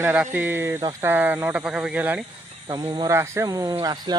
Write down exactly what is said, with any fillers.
राति दसटा नौटा पाखापाखि है तो मु मोर आसे मु आसला